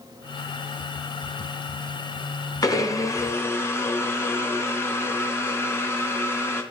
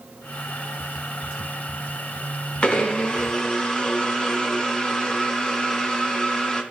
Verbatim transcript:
(no speech)